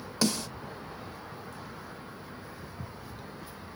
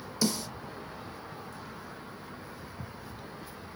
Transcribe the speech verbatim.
(no speech)